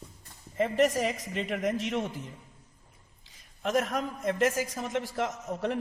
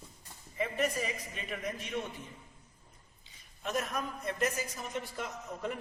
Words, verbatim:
F dash x greater than zero होती है। अगर हम एफ डैश एक्स का मतलब इसका अवकलन